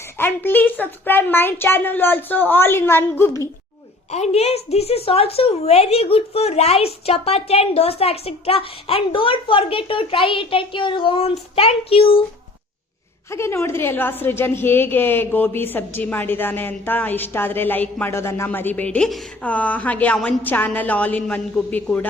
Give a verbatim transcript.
And please subscribe my channel also, all in one goobie. And yes, this is also very good for rice, chapati and dosa, et cetera. And don't forget to try it at your homes. Thank you. ಹಾಗೆ ನೋಡಿದ್ರಿ ಅಲ್ವಾ ಸೃಜನ್ ಹೇಗೆ ಗೋಬಿ ಸಬ್ಜಿ ಮಾಡಿದಾನೆ ಅಂತ. ಇಷ್ಟ ಆದರೆ like ಮಾಡೋದನ್ನು ಮರಿಬೇಡಿ. ಹಾಗೆ ಅವನ ಚಾನಲ್ ಆಲ್ ಇನ್ ಒನ್ ಗುಬ್ಬಿ ಕೂಡ